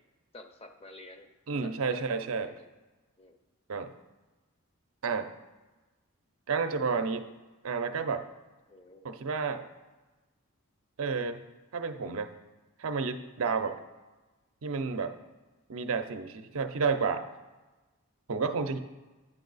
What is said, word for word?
จับสัตว์มาเลี้ยงอืมใช่ใช่ใช่ก็อ่าก็น่าจะประมาณนี้อ่าแล้วก็แบบผมคิดว่าเออถ้าเป็นผมนะถ้ามายึดดาวแบบที่มันแบบมีแต่สิ่งที่ที่ด้อยกว่าผมก็คงจะ